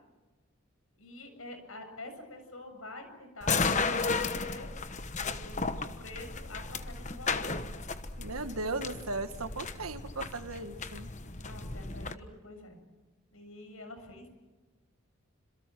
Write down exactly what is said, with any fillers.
e é, a, essa pessoa vai tentar o preço a qualquer momento. Meu Deus do céu, eles estão com tempo para fazer isso. Ah, é, pois é. E ela fez.